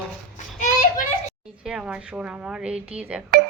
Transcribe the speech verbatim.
এই যে আমার সোনা আমার রেডি, দেখো